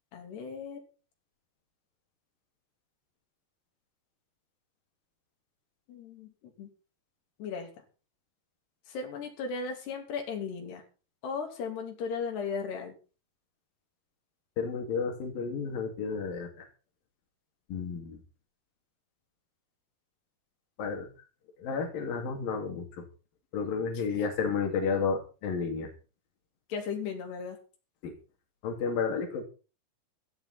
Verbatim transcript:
A ver. Mira esta. Ser monitoreada siempre en línea o ser monitoreada en la vida real. Ser monitoreada siempre en línea o ser monitoreada en la vida real. Mm. Bueno, la verdad es que las dos no hago mucho, pero creo que debería ser monitoreado en línea. Que hacéis menos, ¿verdad? Sí, aunque en verdad yo creo